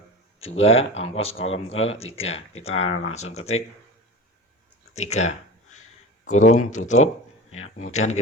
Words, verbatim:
dua, ongkos kolom ketiga. Kita langsung ketik tiga, kurung tutup ya. Kemudian